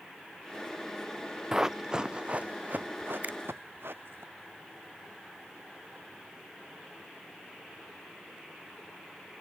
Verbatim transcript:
(no speech)